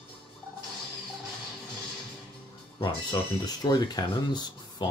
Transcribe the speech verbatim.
Right, so I can destroy the cannons.